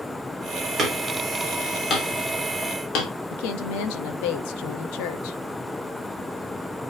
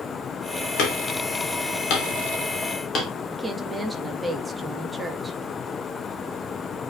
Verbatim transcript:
Can't imagine a Bates joining church.